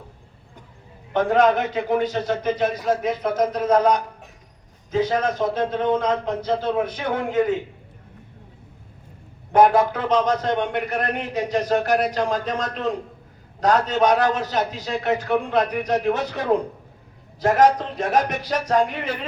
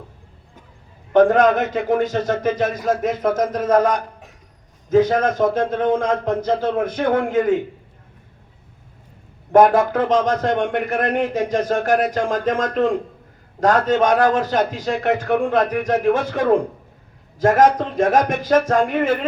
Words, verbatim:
पंधरा ऑगस्ट एकोणीसशे सत्तेचाळीस ला देश स्वतंत्र झाला. देशाला स्वातंत्र्य होऊन आज पंच्याहत्तर वर्षे होऊन गेली. बा डॉक्टर बाबासाहेब आंबेडकरांनी त्यांच्या सहकार्याच्या माध्यमातून दहा ते बारा वर्ष अतिशय कष्ट करून रात्रीचा दिवस करून जगातून जगापेक्षा चांगली वेगळी